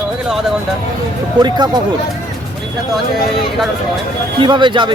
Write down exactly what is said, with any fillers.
হয়ে গেল আধা ঘন্টা। পরীক্ষা কখন? পরীক্ষা তো আছে এগারোটার সময়। কিভাবে যাবে?